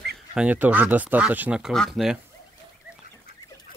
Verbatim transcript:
Они тоже достаточно крупные.